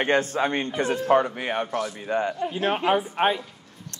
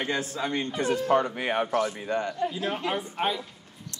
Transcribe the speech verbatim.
I guess, I mean, because it's part of me, I would probably be that. You know, I, I